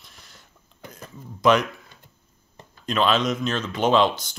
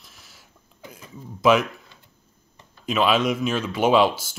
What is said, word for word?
But, you know, I live near the Blowout store.